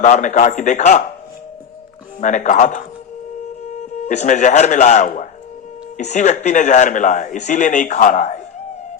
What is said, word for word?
सरदार ने कहा कि देखा, मैंने कहा था इसमें जहर मिलाया हुआ है, इसी व्यक्ति ने जहर मिलाया है, इसीलिए नहीं खा रहा है।